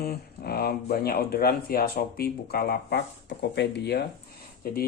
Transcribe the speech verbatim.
uh, banyak orderan via Shopee, Bukalapak, Tokopedia. Jadi